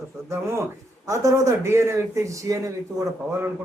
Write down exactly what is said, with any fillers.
చూద్దాము. ఆ తర్వాత డి అనే వ్యక్తి, సి అనే వ్యక్తి కూడా పోవాలనుకుంటున్నారు.